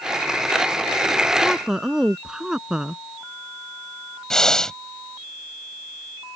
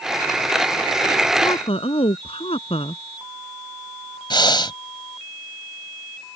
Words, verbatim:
Papa, oh, Papa.